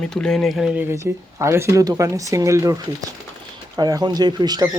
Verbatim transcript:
আমি তুলে এনে এখানে রেখেছি। আগে ছিল দোকানে সিঙ্গেল ডোর ফ্রিজ, আর এখন যেই ফ্রিজটা